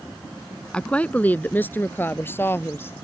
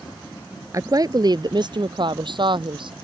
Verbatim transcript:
I quite believe that Mister Micawber saw her